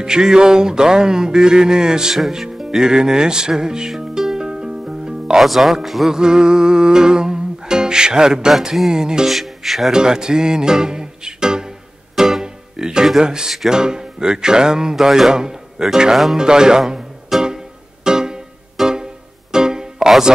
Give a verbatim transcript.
İki yoldan birini seç, birini seç. Azadlığın şərbətin iç, şərbətin iç. İgid əskər, mökəm dayan, mökəm dayan.